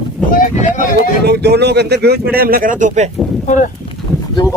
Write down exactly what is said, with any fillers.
दो लोग दो लोग अंदर बेहोश पड़े, हमला करा दो पे।